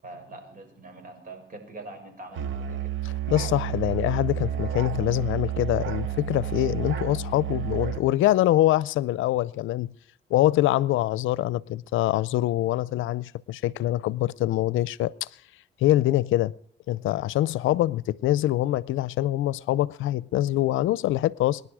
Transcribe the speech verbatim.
فلأ، لازم نعملها. أنت بجد جدع إن أنت عملت حاجة زي كده. ده الصح، ده يعني أي حد كان في مكاني كان لازم يعمل كده. الفكرة في إيه، إن أنتم آه أصحاب و ورجعنا أنا وهو أحسن من الأول كمان، وهو طلع عنده أعذار أنا ابتديت أعذره، وأنا طلع عندي شوية مشاكل أنا كبّرت المواضيع شوية. هي الدنيا كده، أنت عشان صحابك بتتنازل وهُم أكيد عشان هُم صحابك فهيتنازلوا وهنوصل لحتّة وسط.